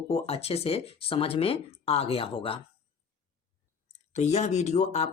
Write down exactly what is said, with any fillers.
को अच्छे से समझ में आ गया होगा। तो यह वीडियो आप